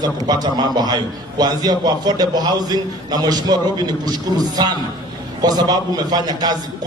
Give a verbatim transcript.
kupata mambo hayo kuanzia kwa affordable housing. Na Mheshimiwa Robin, ni kushukuru sana kwa sababu umefanya kazi